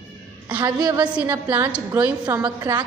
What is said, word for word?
Have you ever seen a plant growing from a crack